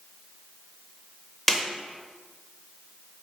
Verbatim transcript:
(no speech)